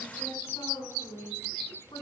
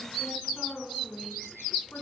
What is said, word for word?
So powerfully.